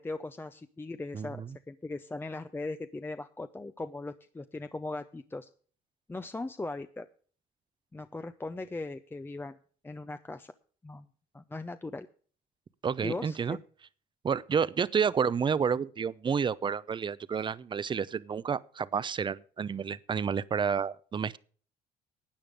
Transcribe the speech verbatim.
o cosas así, tigres, esa, esa Ujú. gente que sale en las redes que tiene de mascota y como los, los tiene como gatitos, no son su hábitat, no corresponde que, que vivan en una casa, no, no, no es natural. Ok, ¿Y vos? entiendo. ¿Qué? Bueno, yo, yo estoy de acuerdo, muy de acuerdo contigo, muy de acuerdo en realidad. Yo creo que los animales silvestres nunca, jamás serán animales, animales para domésticos.